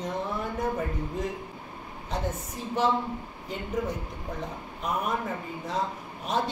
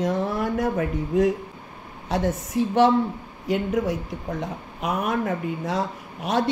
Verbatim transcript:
ஞான வடிவு, அதை சிவம் என்று வைத்துக்கொள்ளலாம். ஆண் அப்படின்னா ஆதி